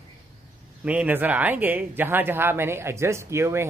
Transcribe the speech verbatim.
में नज़र आएंगे, जहाँ जहाँ मैंने एडजस्ट किए हुए